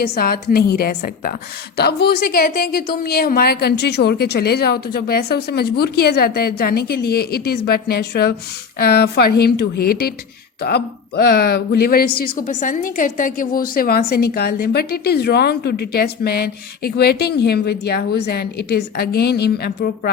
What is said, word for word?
के साथ नहीं रह सकता। तो अब वो उसे कहते हैं कि तुम ये हमारा कंट्री छोड़ के चले जाओ। तो जब ऐसा उसे मजबूर किया जाता है जाने के लिए, it is but natural for him to hate it. तो अब गुलिवर इस चीज़ को पसंद नहीं करता कि वो उसे वहाँ से निकाल दें। But it is wrong to detest man equating him with याहूज and it is again inappropriate